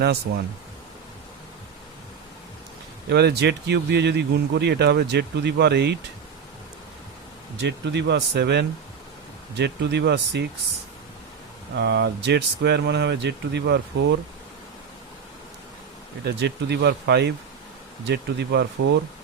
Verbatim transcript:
Minus one. এবারে Z cube দিয়ে যদি গুণ করি এটা হবে Z to the power eight, Z to the power seven, Z to the power six, R Z square মানে হবে Z to the power four, এটা Z to the power five, Z to the power four,